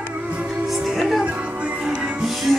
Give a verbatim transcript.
Stand up.